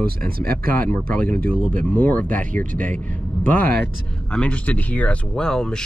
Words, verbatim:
and some Epcot, and we're probably going to do a little bit more of that here today. But I'm interested to hear as well, Michelle